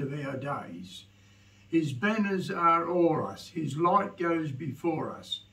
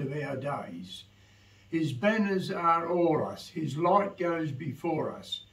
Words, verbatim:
of our days. His banners are o'er us, his light goes before us.